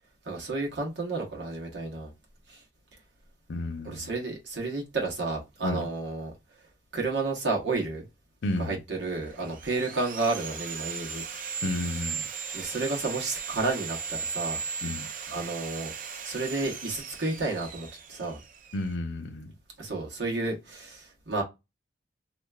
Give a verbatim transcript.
なんかそういう簡単なのから始めたいな。うん俺それでそれで言ったらさ、あのー、車のさオイルが入ってる、うん、あのペール缶があるのね今家に。うんでそれがさもし空になったらさ、うん、あのー、それで椅子作りたいなと思っててさ、うん、そうそういうまあ